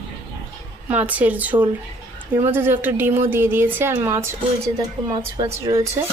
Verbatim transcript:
মাছের ঝোল, এর মধ্যে দু একটা ডিমও দিয়ে দিয়েছে। আর মাছ, ওই যে দেখো মাছ ফাছ রয়েছে।